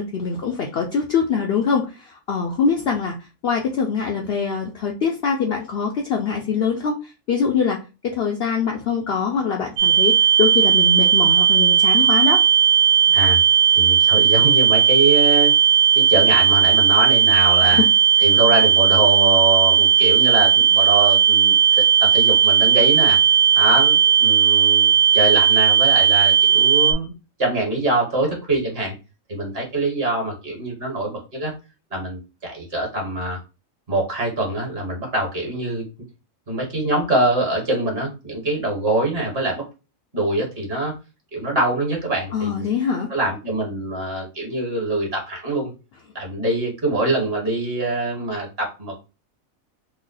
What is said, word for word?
Thì mình cũng phải có chút chút nào, đúng không? Ờ, không biết rằng là ngoài cái trở ngại là về, ờ, thời tiết ra thì bạn có cái trở ngại gì lớn không? Ví dụ như là cái thời gian bạn không có hoặc là bạn cảm thấy đôi khi là mình mệt mỏi hoặc là mình chán quá đó. À, thì thôi giống như mấy cái, ơ, cái trở ngại mà hồi nãy mình nói đi, nào là tìm không ra được bộ đồ, kiểu như là, bộ đồ, ừm, th tập thể dục mình đăng ký nè, đó, ừm, trời lạnh nè, với lại là, kiểu, trăm ngàn lý do tối thức khuya chẳng hạn. Thì mình thấy cái lý do mà, kiểu như, nó nổi bật nhất á, là mình chạy cỡ tầm, à, một hai tuần á là mình bắt đầu, kiểu như, mấy cái nhóm cơ ở chân mình á, những cái đầu gối nè, với lại bắp đùi á thì nó, kiểu, nó đau, nó nhức các bạn, Ờ, thì thế hả? nó làm cho mình, ờ, kiểu như, lười tập hẳn luôn. Tại mình đi cứ mỗi lần mà đi, ơ, mà tập một